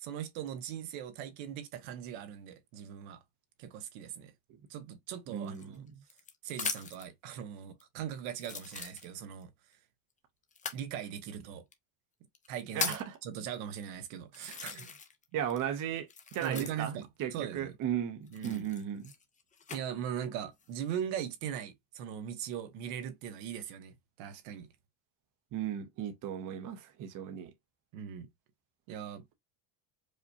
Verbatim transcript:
その人の人生を体験できた感じがあるんで、自分は結構好きですね。ちょっと、ちょっと、あの、せいじさんとは、あの、感覚が違うかもしれないですけど、その、理解できると、体験がちょっとちゃうかもしれないですけど。いや、同じじゃないですか、結局。うん。うんうんうん。いや、まあなんか、自分が生きてないその道を見れるっていうのはいいですよね。確かに。うん、いいと思います。非常に。うん。いや、